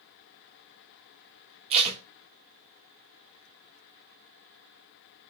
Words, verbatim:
(no speech)